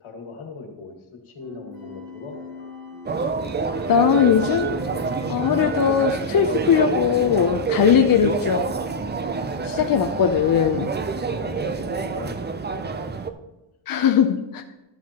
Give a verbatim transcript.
다른 거 하는 거 있고 있어? 취미나 운동 같은 거? 나 요즘 아무래도 스트레스 풀려고 달리기를 좀 시작해봤거든.